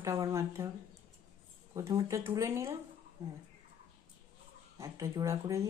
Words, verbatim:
আবার মারতে হবে। প্রথমেরটা তুলে নিলাম, হ্যাঁ একটা জোড়া করে দিই।